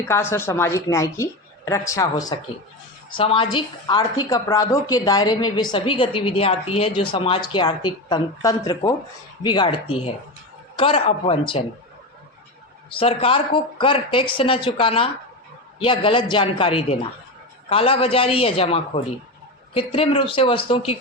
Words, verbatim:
विकास और सामाजिक न्याय की रक्षा हो सके। सामाजिक आर्थिक अपराधों के दायरे में वे सभी गतिविधियां आती है जो समाज के आर्थिक तंत्र को बिगाड़ती है। कर अपवंचन, सरकार को कर टैक्स न चुकाना या गलत जानकारी देना, कालाबाजारी या जमाखोरी, कृत्रिम रूप से वस्तुओं की